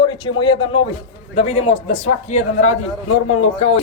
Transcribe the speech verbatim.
Otvorit ćemo jedan novi, da vidimo da svaki jedan radi normalno kao